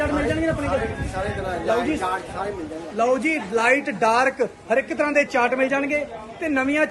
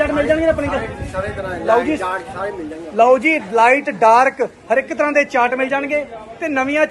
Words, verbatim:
ਮਿਲ ਜਾਣਗੇ ਆਪਣੇ ਸਾਰੇ ਤਰ੍ਹਾਂ ਲਓ ਜੀ, ਸਾਰੇ ਮਿਲ ਜਾਣਗੇ। ਲਓ ਜੀ, ਲਾਈਟ ਡਾਰਕ ਹਰ ਇੱਕ ਤਰ੍ਹਾਂ ਦੇ ਚਾਰਟ ਮਿਲ ਜਾਣਗੇ ਤੇ ਨਵੀਆਂ